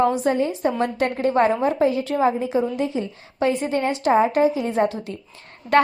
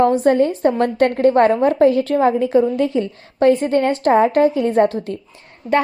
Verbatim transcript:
पाऊस झाले. संबंधितांकडे वारंवार पैशाची मागणी करून देखील पैसे देण्यास टाळाटाळ केली जात होती.